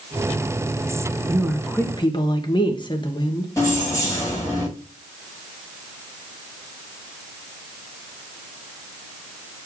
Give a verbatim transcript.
"You are quick people like me," said the wind.